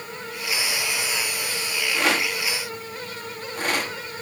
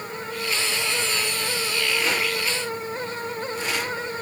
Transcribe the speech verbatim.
(no speech)